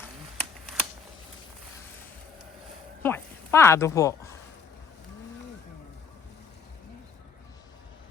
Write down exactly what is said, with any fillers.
ห่วยป้าตัวพวก